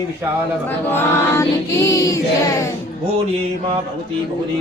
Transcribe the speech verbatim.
विशाल भगवान की जय। बोलिए मां भगवती भगवती